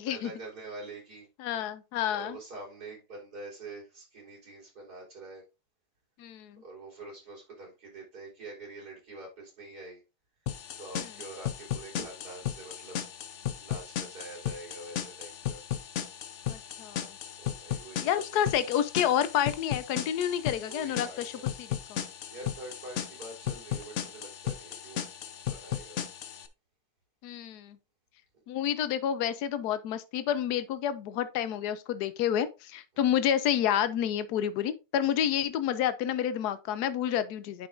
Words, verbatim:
मना करने वाले की। हाँ और वो हाँ। सामने एक बंदा ऐसे स्किनी जीन्स में नाच रहा है, हम्म। और वो फिर उसमें उसको धमकी देता है कि अगर ये लड़की वापस नहीं आई तो आपके और आपके पूरे खानदान से मतलब नाच नचाया जाएगा, वैसे टाइप का। अच्छा। तो भाई वही यार उसका सेक उसके और पार्ट नहीं है, कंटिन्यू नहीं करेगा क्या कोई अनुराग बात कश्यप उस नहीं। सीरीज को? यार थर्ड पार्ट की बात चल रही है बट मुझे लगता नहीं है कि वो बनाएगा। हम्म। मूवी तो देखो वैसे तो बहुत मस्त थी, पर मेरे को क्या बहुत टाइम हो गया उसको देखे हुए, तो मुझे ऐसे याद नहीं है पूरी पूरी, पर मुझे यही तो मजे आते हैं ना मेरे दिमाग का, मैं भूल जाती हूँ चीजें।